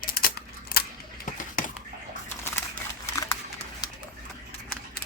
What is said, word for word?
(no speech)